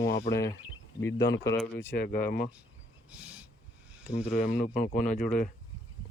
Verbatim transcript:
આપણે બિદાન કરાવેલું છે ગાયમાં. તો મિત્રો એમનું પણ કોના જોડે